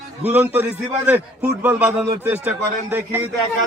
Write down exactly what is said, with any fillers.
ঘুরন্ত রিসিভারে football বাঁধানোর চেষ্টা করেন, দেখি দেখা